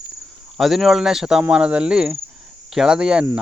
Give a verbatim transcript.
ಹದಿನೇಳನೇ ಶತಮಾನದಲ್ಲಿ ಕೆಳದಿಯ